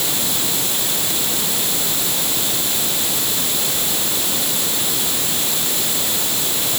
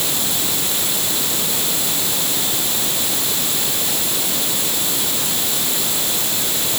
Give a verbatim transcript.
(no speech)